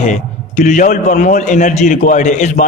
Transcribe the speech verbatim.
है। किलोजूल पर मोल energy required है। इस